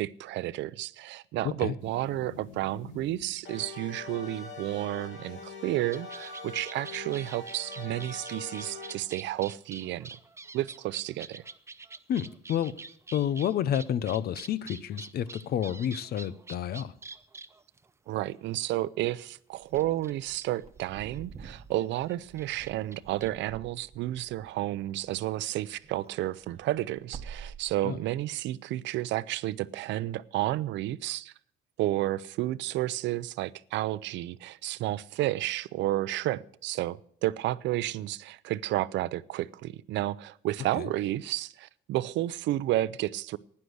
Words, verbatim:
big predators. Now, the Okay. water around reefs is usually warm and clear, which actually helps many species to stay healthy and live close together. Hmm. Well, well, what would happen to all those sea creatures if the coral reefs started to die off? Right, and so if coral reefs start dying, a lot of fish and other animals lose their homes as well as safe shelter from predators. So Oh, many sea creatures actually depend on reefs for food sources like algae, small fish, or shrimp. So their populations could drop rather quickly. Now, without okay. reefs, the whole food web gets through.